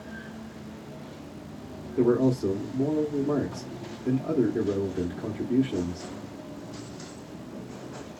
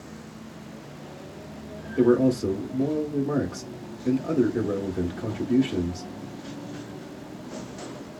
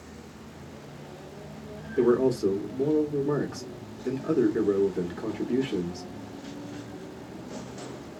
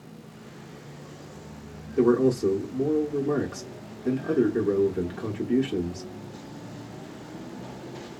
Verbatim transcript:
There were also moral remarks and other irrelevant contributions.